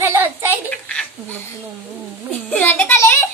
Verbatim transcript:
అంటే తల్లి